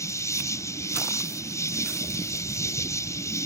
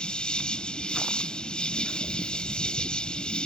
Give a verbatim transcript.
(no speech)